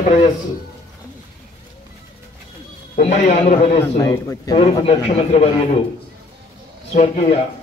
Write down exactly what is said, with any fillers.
ఉమ్మడి ఆంధ్రప్రదేశ్ పూర్వ ముఖ్యమంత్రి వర్యులు స్వర్గీయ